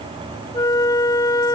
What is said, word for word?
(no speech)